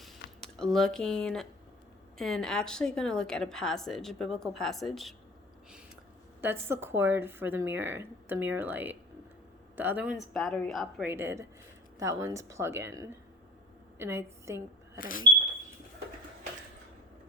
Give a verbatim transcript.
looking and actually going to look at a passage, a biblical passage. That's the cord for the mirror, the mirror light. The other one's battery operated. That one's plug-in. And I think battery.